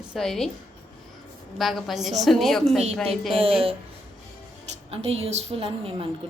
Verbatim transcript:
So ఇది బాగా పనిచేస్తుంది, ఒకసారి ట్రై చేయండి. అంటే యూస్ఫుల్ అని మేము అనుకుంటున్నాం.